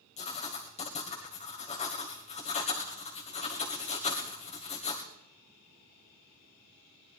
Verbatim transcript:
(no speech)